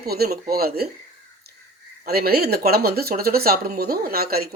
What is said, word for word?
உப்பு வந்து நமக்கு போகாது. அதே மாதிரி இந்த குழம்பு வந்து சுட சுட சாப்பிடும்போதும் நாக்கு அரிக்கும்.